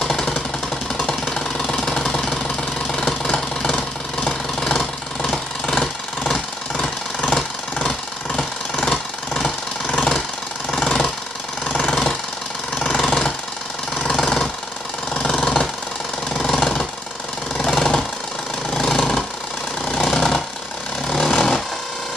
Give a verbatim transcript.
(no speech)